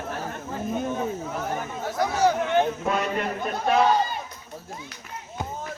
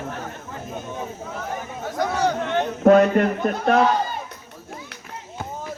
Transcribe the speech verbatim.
পয়েন্টের চেষ্টা